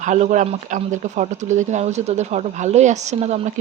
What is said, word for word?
ভালো করে আমাকে আমাদেরকে ফটো তুলে দেখে আমি বলছি তোদের ফটো ভালোই আসছে না, তো আমরা